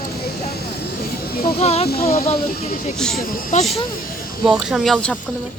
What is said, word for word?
O kadar kalabalık. Baksana. Bu akşam Yalı Çapkını mı?